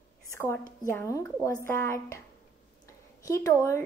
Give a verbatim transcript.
Scott Young was that he told